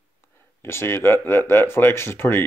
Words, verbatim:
You see that, that, that flex is pretty